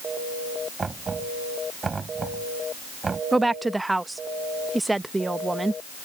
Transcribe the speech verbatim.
Go back to the house, he said to the old woman.